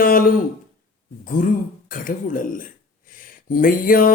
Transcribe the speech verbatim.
குரு கடவுள் அல்ல, மெய்யா